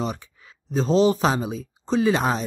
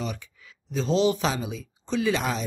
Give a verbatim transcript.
نيويورك. The whole family. كل العائلة.